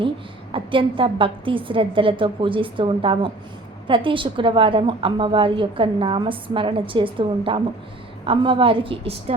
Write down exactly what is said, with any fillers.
అత్యంత భక్తి శ్రద్ధలతో పూజిస్తూ ఉంటాము. ప్రతి శుక్రవారం అమ్మవారి యొక్క నామస్మరణ చేస్తూ ఉంటాము. అమ్మవారికి ఇష్టం